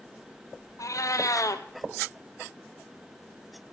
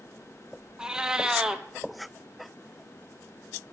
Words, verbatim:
(no speech)